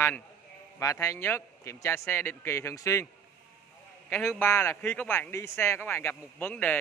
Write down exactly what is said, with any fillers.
hành và thay nhớt, kiểm tra xe định kỳ thường xuyên. Cái thứ ba là khi các bạn đi xe các bạn gặp một vấn đề